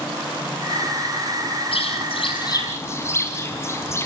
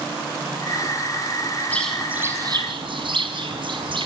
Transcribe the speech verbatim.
(no speech)